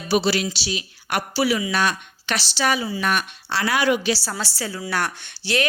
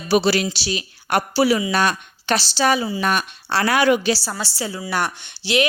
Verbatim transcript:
డబ్బు గురించి, అప్పులున్నా, కష్టాలున్నా, అనారోగ్య సమస్యలున్నా, ఏ